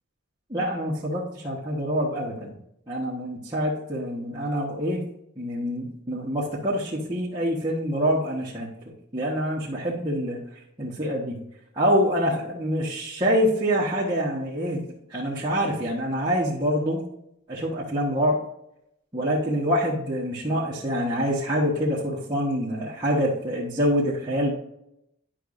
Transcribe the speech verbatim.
لا انا ما اتفرجتش على حاجه رعب ابدا. انا من ساعه من انا وايه من ما افتكرش في اي فيلم رعب انا شاهدته، لان انا مش بحب ال- الفئه دي، او انا مش شايف فيها حاجه يعني ايه. انا مش عارف يعني، انا عايز برضو اشوف افلام رعب، ولكن الواحد مش ناقص يعني، عايز حاجه كده فور فن، حاجه تزود الخيال